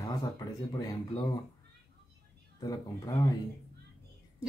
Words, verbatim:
dejabas al precio, por ejemplo, te lo compraba y